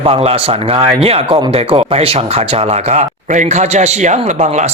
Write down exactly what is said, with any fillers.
bangla san ngai nya kong de ko pai shang kha cha la ga rain kha cha shi yang la bangla